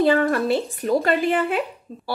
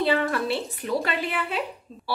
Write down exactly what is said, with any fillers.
यहाँ हमने स्लो कर लिया है